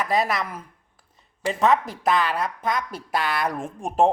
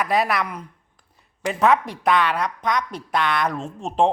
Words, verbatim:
แนะนำเป็นพระปิดตานะครับพระปิดตาหลวงปู่โต